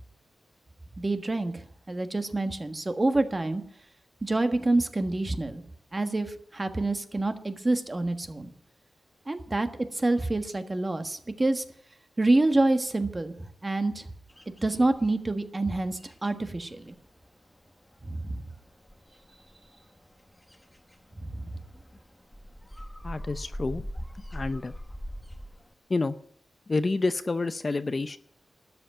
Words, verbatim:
They drank, as I just mentioned. So over time, joy becomes conditional, as if happiness cannot exist on its own. And that itself feels like a loss because real joy is simple and it does not need to be enhanced artificially. That is true. And, you know, rediscovered celebration.